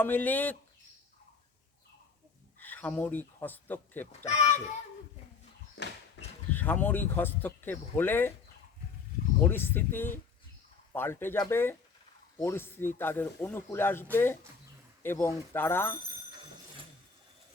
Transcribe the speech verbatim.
আওয়ামী লীগ সামরিক হস্তক্ষেপ চাচ্ছে। সামরিক হস্তক্ষেপ হলে পরিস্থিতি পাল্টে যাবে, পরিস্থিতি তাদের অনুকূলে আসবে এবং তারা